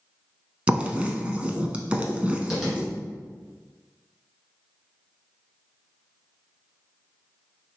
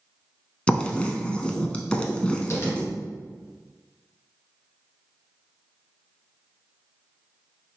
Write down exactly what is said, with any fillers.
(no speech)